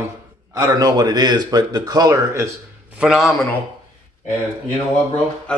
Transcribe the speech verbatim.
I don't know what it is, but the color is phenomenal. And you know what, bro? I